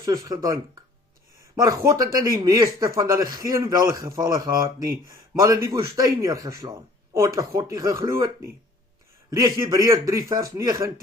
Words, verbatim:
soos gedink. Maar God het in die meeste van hulle geen welgevalle gehad nie, maar in die woestyn neergeslaan, omdat God nie geglo het nie. Lees Hebreërs drie vers negentien.